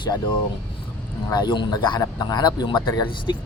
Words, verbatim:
masyadong uh, yung naghahanap ng hanap, yung materialistic